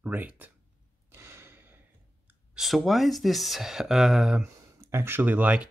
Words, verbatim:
rate. So why is this uh, actually like